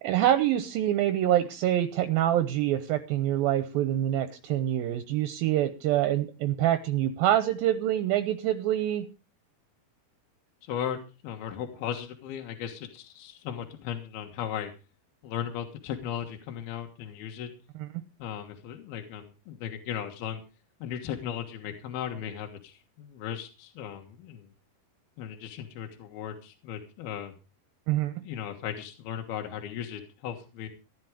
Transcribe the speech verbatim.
And how do you see maybe like say technology affecting your life within the next ten years? Do you see it uh, in, impacting you positively, negatively? So I would, um, I would hope positively. I guess it's somewhat dependent on how I learn about the technology coming out and use it. Mhm. Um, if it- like um, like you know, as long a new technology may come out, it may have its risks um, in, in addition to its rewards. But uh, Mhm. you know, if I just learn about how to use it healthfully